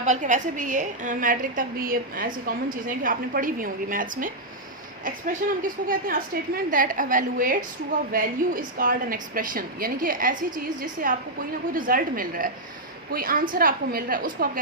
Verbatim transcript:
बल्कि वैसे भी ये मैट्रिक तक भी ये ऐसी कॉमन चीज़ें कि आपने पढ़ी भी होंगी मैथ्स में। एक्सप्रेशन हम किसको कहते हैं? A statement that एवेलुएट्स to a value is called an expression, यानी कि ऐसी चीज़ जिससे आपको कोई ना कोई रिजल्ट मिल रहा है, कोई आंसर आपको मिल रहा है, उसको आप